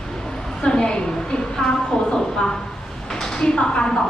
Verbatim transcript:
ส่วนใหญ่ติดภาพโคศกปะที่ต่อการต่อ